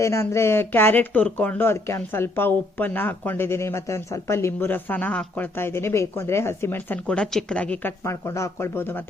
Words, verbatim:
ಏನಂದ್ರೆ ಕ್ಯಾರೆಟ್ ತುರ್ಕೊಂಡು ಅದಕ್ಕೆ ಒಂದು ಸ್ವಲ್ಪ ಉಪ್ಪನ್ನ ಹಾಕೊಂಡಿದ್ದೀನಿ, ಮತ್ತೆ ಒಂದು ಸ್ವಲ್ಪ ಲಿಂಬು ರಸನ ಹಾಕೊಳ್ತಾ ಇದ್ದೀನಿ. ಬೇಕು ಅಂದ್ರೆ ಹಸಿಮೆಣಸನ್ನು ಕೂಡ ಚಿಕ್ಕದಾಗಿ ಕಟ್ ಮಾಡ್ಕೊಂಡು ಹಾಕೊಳ್ಬಹುದು. ಮತ್ತೆ